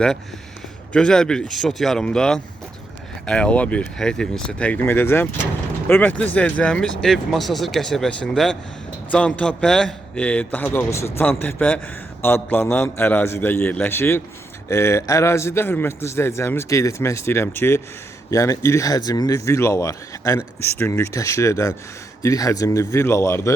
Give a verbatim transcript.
Gözəl bir iki sot yarımda əla bir həyət evini sizə təqdim edəcəm. Hörmətli izləyicilərimiz, ev Masasır qəsəbəsində Cantəpə, e, daha doğrusu Cantəpə adlanan ərazidə yerləşir. E, ərazidə hörmətli izləyicilərimiz qeyd etmək istəyirəm ki, yəni iri həcmli villalar ən üstünlük təşkil edən iri həcmli villalardır.